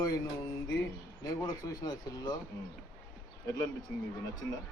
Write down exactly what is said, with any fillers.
ఉంది, నేను కూడా చూసిన సెల్లో. ఎట్లా అనిపించింది మీకు? నచ్చిందా?